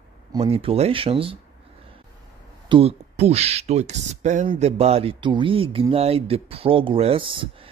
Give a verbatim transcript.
manipulations to push, to expand the body, to reignite the progress